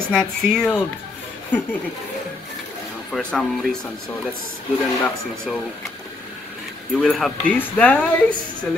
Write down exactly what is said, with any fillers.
It's not sealed for some reason, so let's do the unboxing. So you will have this, guys.